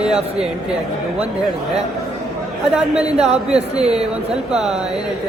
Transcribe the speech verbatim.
play ಆಫ್ಸ್ಗೆ entry ಆಗಿದ್ದು ಒಂದು ಹೇಳಿದ್ರೆ, ಅದಾದಮೇಲಿಂದ ಆಬ್ವಿಯಸ್ಲಿ ಒಂದು ಸ್ವಲ್ಪ ಏನು ಹೇಳ್ತೀವಿ